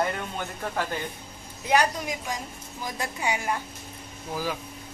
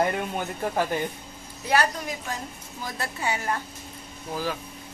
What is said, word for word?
मोदक खात आहेत, या तुम्ही पण मोदक खायला. मोदक